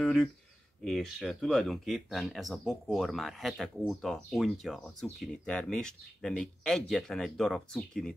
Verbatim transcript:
tőlük, és tulajdonképpen ez a bokor már hetek óta ontja a cukkini termést, de még egyetlen egy darab cukkini